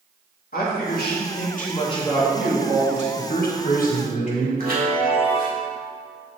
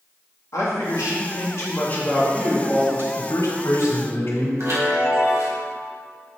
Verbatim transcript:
I figured she'd think too much about you, fall into the first person in the dream.